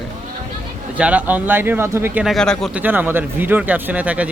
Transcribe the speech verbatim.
যারা অনলাইনের মাধ্যমে কেনাকাটা করতে চান আমাদের ভিডিওর ক্যাপশনে থাকা